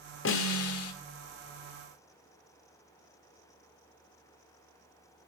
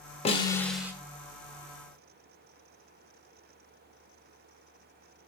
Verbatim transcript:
(no speech)